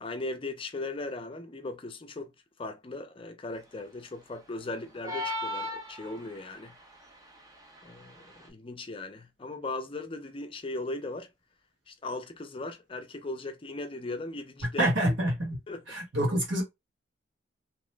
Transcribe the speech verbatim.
Aynı evde yetişmelerine rağmen bir bakıyorsun çok farklı e, karakterde, çok farklı özelliklerde çıkıyorlar. Şey olmuyor yani. E, ilginç yani. Ama bazıları da dediği şey olayı da var. İşte altı kızı var. Erkek olacak diye inat ediyor adam. Yedinci de Dokuz kız